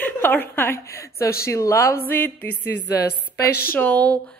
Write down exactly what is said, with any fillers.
All right, so she loves it. This is a special